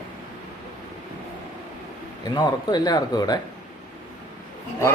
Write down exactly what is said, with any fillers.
ഇന്ന് ഉറക്കം ഇല്ല ആർക്കും ഇവിടെ.